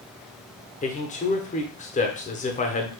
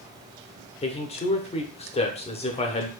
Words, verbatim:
taking two or three steps as if I had